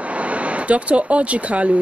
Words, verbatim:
Doctor Orji Kalu